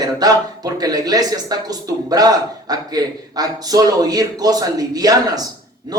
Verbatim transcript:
¿verdad? Porque la iglesia está acostumbrada a que a solo oír cosas livianas.